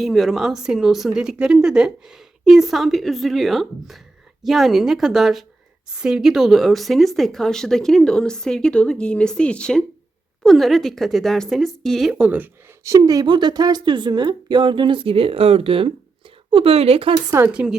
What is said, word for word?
giymiyorum, al senin olsun dediklerinde de insan bir üzülüyor. Yani ne kadar sevgi dolu örseniz de karşıdakinin de onu sevgi dolu giymesi için bunlara dikkat ederseniz iyi olur. Şimdi burada ters düzümü gördüğünüz gibi ördüm. Bu böyle kaç santim gidiyor?